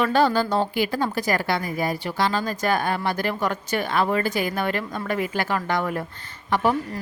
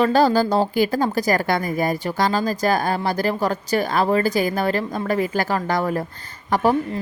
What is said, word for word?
അതുകൊണ്ട് ഒന്ന് നോക്കിയിട്ട് നമുക്ക് ചേർക്കാമെന്ന് വിചാരിച്ചു. കാരണം എന്ന് വെച്ചാൽ മധുരം കുറച്ച് അവോയ്ഡ് ചെയ്യുന്നവരും നമ്മുടെ വീട്ടിലൊക്കെ ഉണ്ടാവുമല്ലോ. അപ്പം